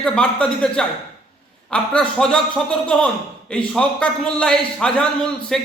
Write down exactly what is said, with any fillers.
একটা বার্তা দিতে চাই, আপনারা সজাগ সতর্ক হন। এই শওকত মোল্লা, এই শাহজাহান শেখ